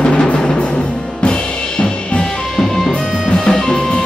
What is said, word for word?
(no speech)